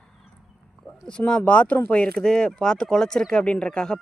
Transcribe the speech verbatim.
சும்மா பாத்ரூம் போயிருக்குது, பார்த்து குலைச்சிருக்கு அப்படின்றக்காக